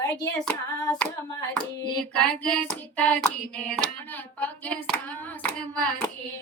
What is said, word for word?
પગે સાસ મારી, કાગે સીતાજી ને રણ પગે સાસ મારી.